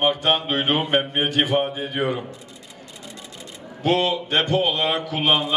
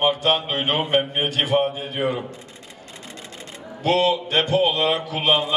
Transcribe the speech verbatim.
olmaktan duyduğum memnuniyeti ifade ediyorum. Bu depo olarak kullanılan